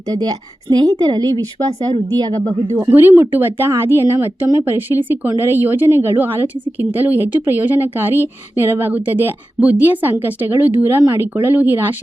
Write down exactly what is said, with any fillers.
ಸ್ನೇಹಿತರಲ್ಲಿ ವಿಶ್ವಾಸ ವೃದ್ಧಿಯಾಗಬಹುದು. ಗುರಿ ಮುಟ್ಟುವತ್ತ ಹಾದಿಯನ್ನು ಮತ್ತೊಮ್ಮೆ ಪರಿಶೀಲಿಸಿಕೊಂಡರೆ ಯೋಜನೆಗಳು ಆಲೋಚಿಸಿಕ್ಕಿಂತಲೂ ಹೆಚ್ಚು ಪ್ರಯೋಜನಕಾರಿ ನೆರವಾಗುತ್ತದೆ. ಬುದ್ಧಿಯ ಸಂಕಷ್ಟಗಳು ದೂರ ಮಾಡಿಕೊಳ್ಳಲು ಈ ರಾಶಿ